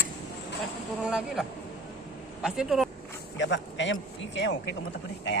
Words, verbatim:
Pasti turun lagi lah. Pasti turun. Enggak, Pak. Kayaknya ini kayaknya oke kamu takut deh. Kayak